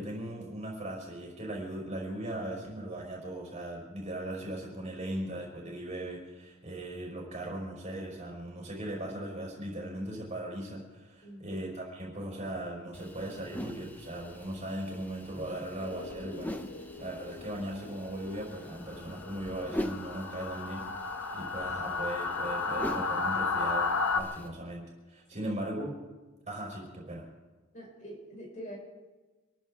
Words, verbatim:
Tengo una frase y es que la, llu- la lluvia a veces me lo daña todo, o sea, literal la ciudad se pone lenta después de que llueve, eh, los carros, no sé, o sea, no sé qué le pasa a la ciudad, literalmente se paraliza. Eh, también, pues, o sea, no se puede salir porque, o sea, uno no sabe en qué momento lo agarra el aguacero y bueno, la verdad es que bañarse con agua lluvia, pues, a personas como yo a veces no nos cae tan bien y pues, ajá, puede, puede, puede provocar un resfriado, lastimosamente. Sin embargo, ajá, sí, qué pena. No, y te, te iba